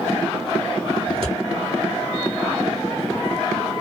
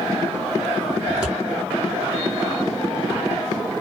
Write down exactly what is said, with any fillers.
(no speech)